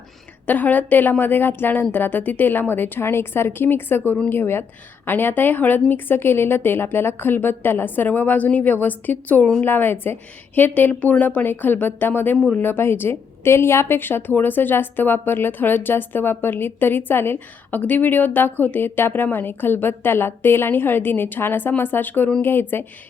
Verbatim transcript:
तर हळद तेलामध्ये घातल्यानंतर आता ती तेलामध्ये छान एकसारखी मिक्स करून घेऊयात। आणि आता हे हळद मिक्स केलेलं तेल आपल्याला खलबत्त्याला सर्व बाजूनी व्यवस्थित चोळून लावायचे। हे तेल पूर्णपणे खलबत्त्यामध्ये मुरलं पाहिजे। तेल यापेक्षा थोडंसं जास्त वापरलं, हळद जास्त वापरली तरी चालेल। अगदी व्हिडिओत दाखवते त्याप्रमाणे खलबत्त्याला तेल आणि हळदीने छान असा मसाज करून घ्यायचा आहे।